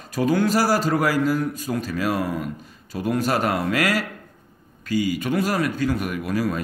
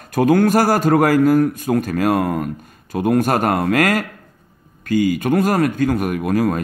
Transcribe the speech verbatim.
조동사가 들어가 있는 수동태면 조동사 다음에 비, 조동사 다음에 비동사 원형이 와